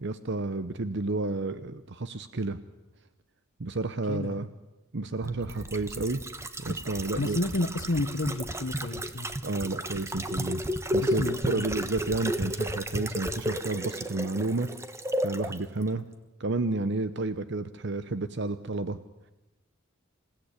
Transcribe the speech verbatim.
يا اسطى بتدي اللي هو تخصص كلى بصراحة. كده. بصراحة شرحها كويس قوي يا اسطى. لا انا كويس. سمعت ان قسم المفروض بتكون كويس يعني. اه لا كويس ان شاء الله. بس هي الدكتورة دي بالذات يعني كان شرحها كويس، يعني بتشرح كده تبسط المعلومة فالواحد بيفهمها كمان، يعني ايه طيبة كده، بتح- بتحب تساعد الطلبة.